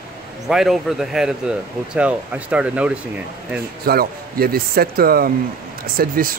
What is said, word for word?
Right over the head of the hotel, I started noticing it. And... Alors, il y avait sept, euh, sept vaisseaux